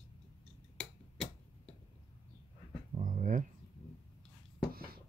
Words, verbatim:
A ver.